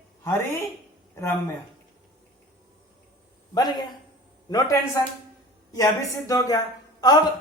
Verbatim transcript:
हरी रम्य बन गया, नो टेंशन, यह भी सिद्ध हो गया। अब